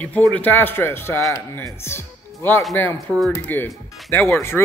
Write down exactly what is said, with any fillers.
You pull the tie strap tight and it's locked down pretty good. That works really